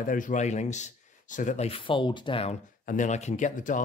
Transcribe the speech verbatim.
those railings so that they fold down, and then I can get the dart